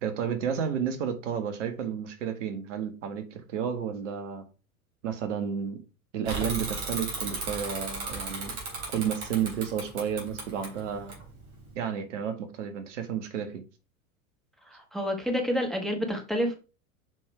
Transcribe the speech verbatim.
طيب انت مثلا بالنسبة للطلبة شايفة المشكلة فين؟ هل في عملية الاختيار ولا مثلا الأديان بتختلف كل شوية؟ يعني كل ما السن بيصغر شوية الناس بيبقى عندها يعني اهتمامات مختلفة، انت شايف المشكلة فين؟ هو كده كده الأجيال بتختلف